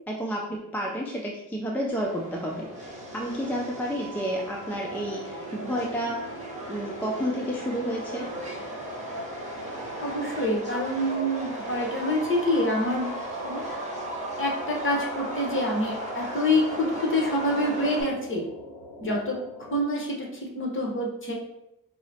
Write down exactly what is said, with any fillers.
এবং আপনি পারবেন সেটাকে কিভাবে জয় করতে হবে। আমি কি জানতে পারি যে আপনার এই ভয়টা উম কখন থেকে শুরু হয়েছে? অবশ্যই। কারণ ভয়টা হয়েছে কি আমার একটা কাজ করতে যেয়ে আমি এতই খুঁতখুঁতে স্বভাবের হয়ে গেছি, যতক্ষণ না সেটা ঠিকমতো হচ্ছে